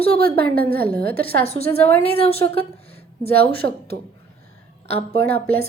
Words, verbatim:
सोबत भांडण झालं तर सासूच्या जवळ नाही जाऊ शकत? जाऊ शकतो. आपण आपल्या